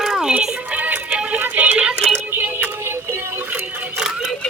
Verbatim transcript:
house.